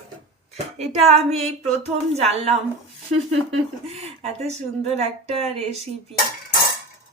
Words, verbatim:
এটা আমি এই প্রথম জানলাম এত সুন্দর একটা রেসিপি।